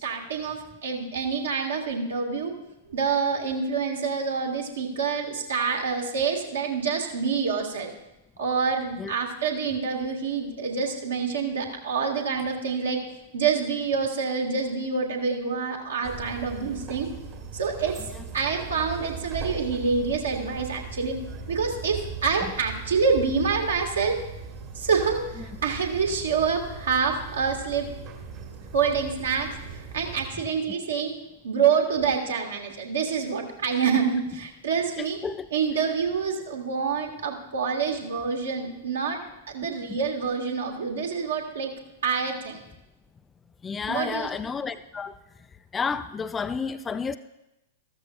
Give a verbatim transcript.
starting of any kind of interview, the influencers or the speaker start uh, says that just be yourself. Or after the interview, he just mentioned the, all the kind of things like just be yourself, just be whatever you are, are kind of these things. So it's, I found it's a very hilarious advice actually, because if I actually be my myself, so I will show up half asleep, holding snacks, and accidentally saying bro to the H R manager. This is what I am. Trust me, interviews want a polished version, not the real version of you. This is what like I think. Yeah, What do yeah, you I know. Like, uh, yeah, the funny, funniest